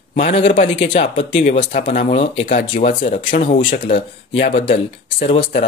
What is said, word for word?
महानगरपालिकेच्या आपत्ती व्यवस्थापनामुळे एका जीवाचं रक्षण होऊ शकलं याबद्दल सर्व स्तरात